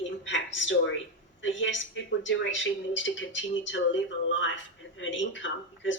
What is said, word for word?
impact story. So yes, people do actually need to continue to live a life and earn income because